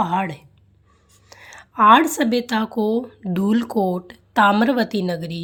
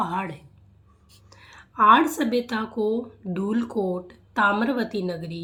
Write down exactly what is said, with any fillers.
आड़। आड़ सभ्यता को धूलकोट, ताम्रवती नगरी,